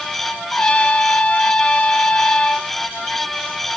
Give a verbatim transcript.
(no speech)